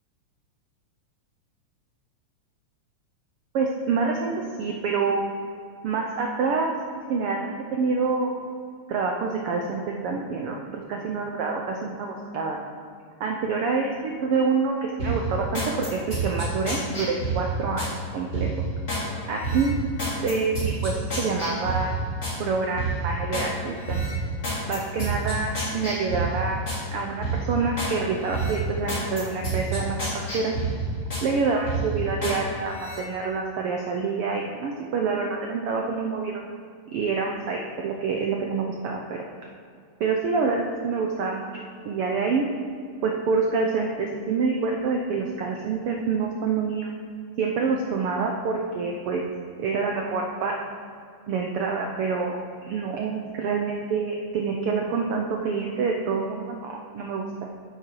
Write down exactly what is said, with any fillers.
Pues, más reciente sí, pero más atrás, generalmente he tenido trabajos de call center también, los otros casi no han durado, casi no me gustaban. Anterior a este, tuve uno que sí me gustó bastante porque es el que más duré, duré cuatro años completos ahí, eh, mi puesto se llamaba Program Manager Assistant. Más que nada, me ayudaba a una persona que realizaba proyectos dentro de una empresa de manufactura, le ayudaba en su vida diaria a mantener las tareas al día y demás, y pues la verdad era un trabajo muy movido y era on-site, es lo que es lo que no me gustaba, pero pero sí, la verdad es que sí me gustaba mucho. Y ya de ahí, pues puros call centers. Y sí me di cuenta de que los call centers no son lo mío. Siempre los tomaba porque pues era la mejor paga de entrada, pero no, es que realmente tener que hablar con tanto cliente de todo el mundo, no, no me gusta.